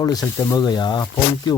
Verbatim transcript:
어렸을 때 먹어야 봄,